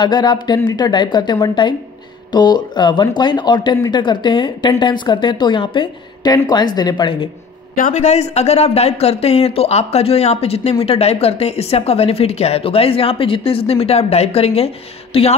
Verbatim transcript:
अगर आप ten litre dive करते हैं वन टाइम तो वन कॉइन और टेन लीटर करते हैं टेन टाइम्स करते हैं तो यहाँ पे टेन कॉइन्स देने पड़ेंगे। यहाँ पे गाइज अगर आप डाइव करते हैं तो आपका जो है यहाँ पे जितने मीटर डाइव करते हैं इससे आपका बेनिफिट क्या है। तो गाइज यहाँ पे जितने जितने मीटर आप डाइव करेंगे तो यहाँ